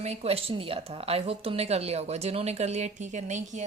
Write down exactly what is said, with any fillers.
में क्वेश्चन दिया था, आई होप तुमने कर लिया होगा, जिन्होंने कर लिया ठीक है, नहीं किया